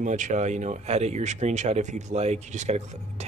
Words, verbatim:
much uh, you know, edit your screenshot if you'd like. You just got to